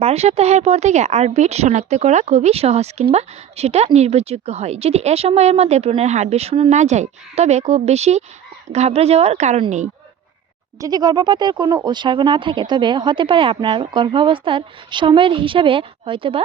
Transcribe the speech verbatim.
বারো সপ্তাহের পর থেকে হার্টবিট শনাক্ত করা খুবই সহজ কিংবা সেটা নির্ভরযোগ্য হয়। যদি এ সময়ের মধ্যে ভ্রূণের হার্টবিট শোনা না যায় তবে খুব বেশি ঘাবড়ে যাওয়ার কারণ নেই। যদি গর্ভপাতের কোনো উৎসর্গ না থাকে তবে হতে পারে আপনার গর্ভাবস্থার সময়ের হিসাবে হয়তোবা